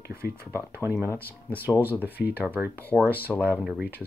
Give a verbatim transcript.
your feet for about twenty minutes. The soles of the feet are very porous, so lavender reaches